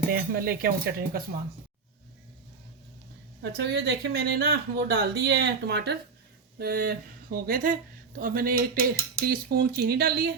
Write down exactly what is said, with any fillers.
मैं लेके आऊँ चटनी का सामान। अच्छा ये देखिए मैंने ना वो डाल दिए हैं, टमाटर हो गए थे, तो अब मैंने एक टी स्पून चीनी डाली है